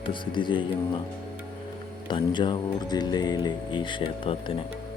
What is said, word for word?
സ്ഥിതി ചെയ്യുന്ന തഞ്ചാവൂർ ജില്ലയിലെ ഈ ക്ഷേത്രത്തിന്